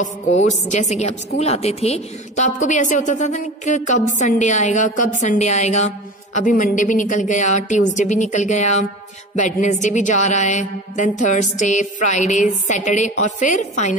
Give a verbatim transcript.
Of course जैसे कि आप स्कूल आते थे तो आपको भी ऐसे होता था ना कि कब संडे आएगा कब संडे आएगा। अभी मंडे भी निकल गया, ट्यूसडे भी निकल गया, वेडनेसडे भी जा रहा है, देन थर्सडे, फ्राइडे, सैटरडे और फिर फाइनल